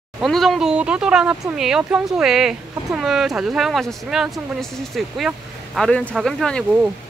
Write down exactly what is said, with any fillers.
어느 정도 똘똘한 하품이에요. 평소에 하품을 자주 사용하셨으면 충분히 쓰실 수 있고요. 알은 작은 편이고